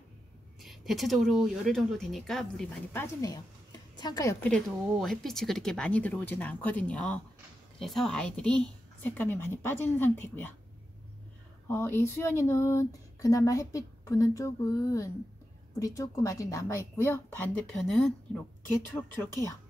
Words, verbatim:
대체적으로 열흘 정도 되니까 물이 많이 빠지네요. 창가 옆길에도 햇빛이 그렇게 많이 들어오지는 않거든요. 그래서 아이들이 색감이 많이 빠지는 상태고요. 어, 이 수연이는 그나마 햇빛 부는 쪽은 물이 조금 아직 남아 있고요. 반대편은 이렇게 초록초록해요.